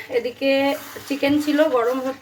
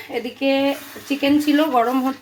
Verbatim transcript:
এদিকে চিকেন ছিল, গরম